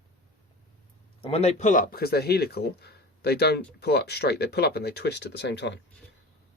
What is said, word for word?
And when they pull up, because they're helical, they don't pull up straight, they pull up and they twist at the same time.